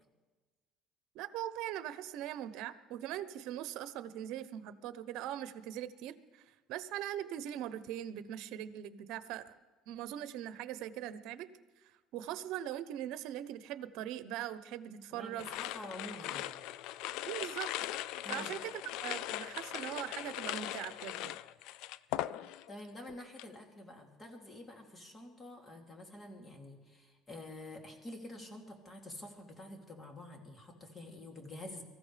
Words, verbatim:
لا والله انا بحس ان هي ممتعه، وكمان انت في النص اصلا بتنزلي في محطات وكده، اه مش بتنزلي كتير، بس على الاقل بتنزلي مرتين، بتمشي رجلك بتاع، فما اظنش ان حاجه زي كده هتتعبك. وخاصه لو انت من الناس اللي انت بتحب الطريق بقى وتحب لا تتفرج. بصراحة مجزي. بالظبط. فعشان كده ببقى حاسه ان هو حاجه تبقى ممتعه بجد يعني. تمام، ده من ناحية الأكل بقى. بتاخدي إيه بقى في الشنطة آه، كمثلا يعني آه، احكي لي كده الشنطة بتاعت السفر بتاعتك بتبقى عبارة عن إيه، حاطة فيها إيه وبتجهزي